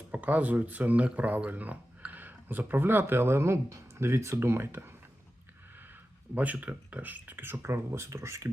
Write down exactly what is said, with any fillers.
показую, це неправильно заправляти, але, ну, дивіться, думайте. Бачите, теж тільки що прорвалося трошки.